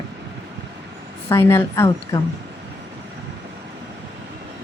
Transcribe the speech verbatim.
final outcome.